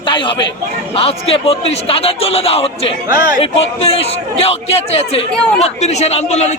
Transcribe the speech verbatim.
তাই হবে। আজকে বত্রিশ কাদের জন্য দেওয়া হচ্ছে? এই বত্রিশ কেউ কে চেয়েছে? বত্রিশের আন্দোলনে